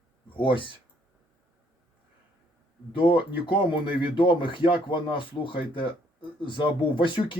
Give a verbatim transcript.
Ось. До нікому невідомих, як вона, слухайте, забув. Васюки.